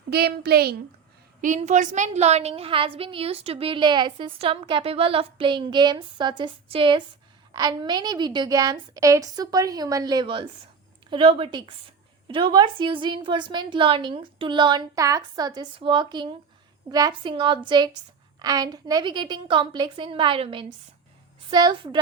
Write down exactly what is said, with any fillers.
Game playing. Reinforcement learning has been used to build a system capable of playing games such as chess and many video games at superhuman levels. Robotics. Robots use reinforcement learning to learn tasks such as walking, grasping objects, and navigating complex environments. Self